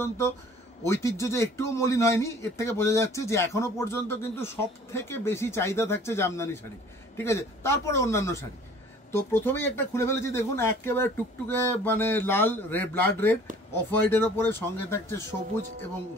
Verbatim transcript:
পর্যন্ত ঐতিহ্য যে একটুও মলিন হয়নি, এর থেকে বোঝা যাচ্ছে যে এখনো পর্যন্ত কিন্তু সব থেকে বেশি চাহিদা থাকছে জামদানি শাড়ি, ঠিক আছে, তারপরে অন্যান্য শাড়ি। তো প্রথমেই একটা খুলে ফেলেছি, দেখুন একেবারে টুকটুকে মানে লাল রেড, ব্লাড রেড অফ হোয়াইটের ওপরে, সঙ্গে থাকছে সবুজ এবং